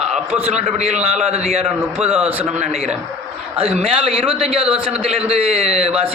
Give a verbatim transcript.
அப்போஸ்தலர் நடபடிகள் நாலாவது அதிகாரம் முப்பதாவது வசனம்னு நினைக்கிறேன். அதுக்கு மேலே இருபத்தஞ்சாவது வசனத்திலேருந்து வாசி